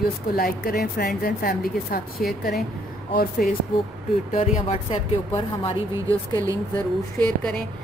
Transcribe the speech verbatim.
उसको लाइक करें, friends and family के साथ शेयर करें और फेसबुक, ट्विटर या व्हाट्सएप के ऊपर हमारी वीडियोस के लिंक ज़रूर शेयर करें।